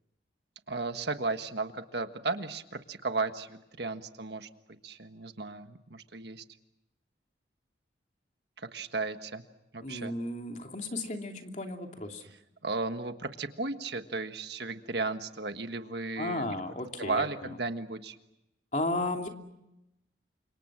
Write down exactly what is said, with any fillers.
А, согласен. А вы как-то пытались практиковать вегетарианство, может быть? э, Не знаю, может, вы есть. Как считаете вообще? М, в каком смысле я не очень понял вопроса? А, ну, вы практикуете, то есть вегетарианство, или вы или А, окей, я практиковали понял. когда-нибудь? Ам,